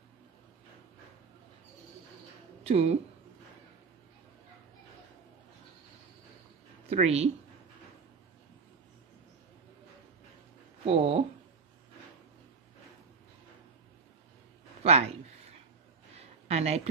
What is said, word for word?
two, three, four, five, and I